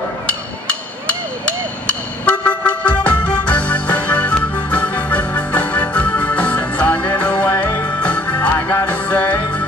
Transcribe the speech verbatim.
Since I get away, I gotta say